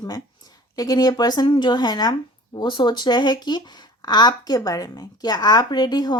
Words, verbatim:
में, लेकिन ये पर्सन जो है ना वो सोच रहे हैं कि आपके बारे में, क्या आप रेडी हो